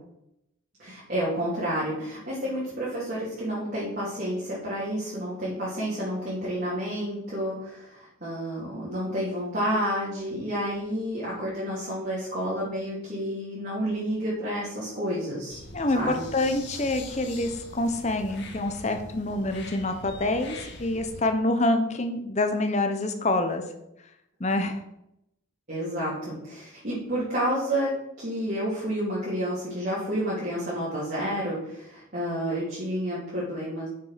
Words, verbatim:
É o contrário. Mas tem muitos professores que não têm paciência para isso, não têm paciência, não têm treinamento, hã, não têm vontade, e aí a coordenação da escola meio que não liga para essas coisas, É, o sabe. importante é que eles conseguem ter um certo número de nota dez e estar no ranking das melhores escolas, né. Exato. E por causa que eu fui uma criança que já fui uma criança nota zero, hã, eu tinha problemas